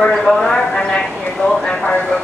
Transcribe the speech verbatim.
Ronar, I'm nineteen years old and I'm part of